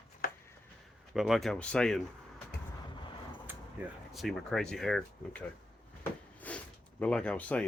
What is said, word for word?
But like I was saying, yeah, see my crazy hair? Okay. But like I was saying,